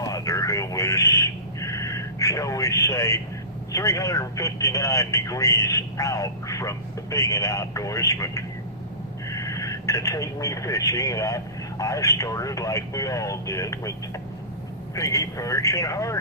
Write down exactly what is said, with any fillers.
father, who was, shall we say, three hundred fifty-nine degrees out from being an outdoorsman, to take me fishing, and I, I started like we all did with piggy perch and hard.